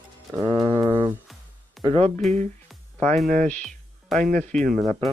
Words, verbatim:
Yy, robi fajne, fajne filmy, naprawdę.